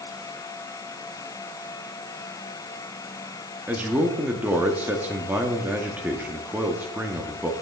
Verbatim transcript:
As you open the door, it sets in violent agitation a coiled spring of a book.